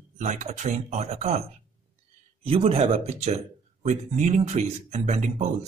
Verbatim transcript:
like a train or a car. You would have a picture with kneeling trees and bending poles.